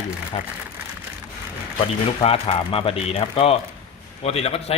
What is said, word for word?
อยู่นะครับพอดีมีลูกค้าถามมาพอดีนะครับก็ปกติเราก็จะใช้